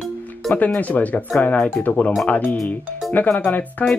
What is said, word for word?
まあ、天然芝でしか使えないっていうところもあり、なかなかね、使い